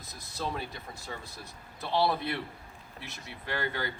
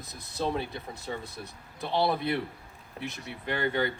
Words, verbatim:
so many different services. To all of you, you should be very, very